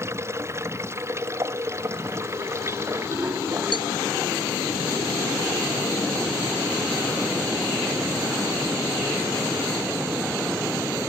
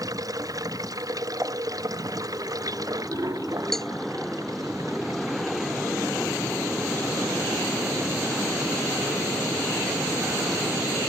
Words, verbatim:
(no speech)